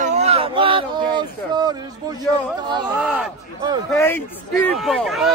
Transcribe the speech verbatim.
Oh, sorry, it's more. Hate people.